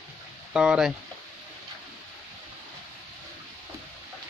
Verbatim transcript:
to đây